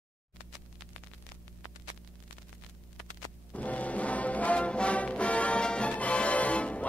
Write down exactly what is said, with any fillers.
(no speech)